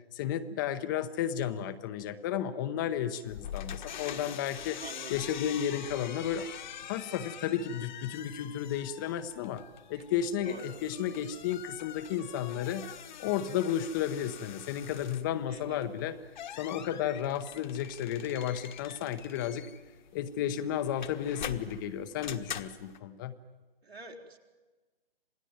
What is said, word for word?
Seni belki biraz tez canlı olarak tanıyacaklar ama onlarla iletişimin hızlandırırsan oradan belki yaşadığın yerin kalanına böyle hafif hafif, tabii ki bütün bir kültürü değiştiremezsin ama etkileşime, etkileşime geçtiğin kısımdaki insanları ortada buluşturabilirsin. Yani senin kadar hızlanmasalar bile sana o kadar rahatsız edecek seviyede yavaşlıktan sanki birazcık etkileşimini azaltabilirsin gibi geliyor. Sen ne düşünüyorsun bu konuda? Evet.